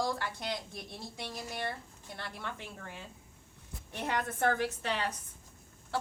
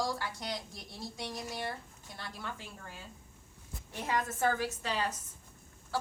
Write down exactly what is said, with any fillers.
I can't get anything in there. Cannot get my finger in. It has a cervix that's